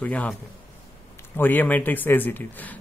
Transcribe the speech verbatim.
तो यहाँ पे, और ये मैट्रिक्स एज इट इज।